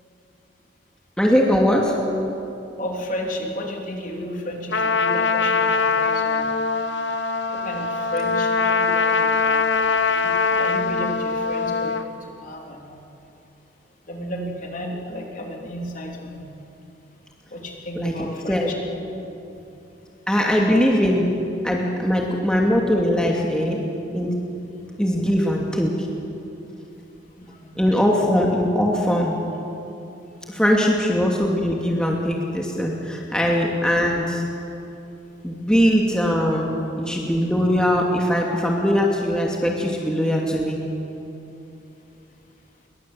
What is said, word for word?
My take on what? of friendship. What do you think a real friendship should be like? What should it have? That's all. What kind of friendship do you want to can you be there with your friends or you want to have? And let me let me can I like have an insight on what you think Like I about friendship? said, I, I believe in I, my my motto in life eh, in, is give and take in all form in all form. Friendship should also be a give and take this thing. I and be it um you should be loyal. If I if I'm loyal to you, I expect you to be loyal to me.